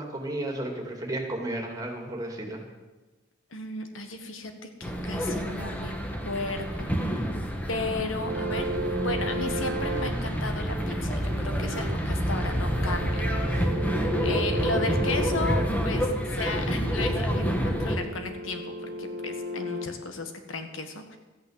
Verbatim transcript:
comidas o el que preferías comer, algo por decirlo. Mm, oye, fíjate que casi no recuerdo. Pero, a ver, bueno, a mí siempre me ha encantado la pizza. Yo creo que es algo que hasta ahora no cambia. Eh, lo del queso, pues, se ha- lo he sabido controlar con el tiempo, porque pues hay muchas cosas que traen queso.